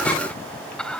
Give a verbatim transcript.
(no speech)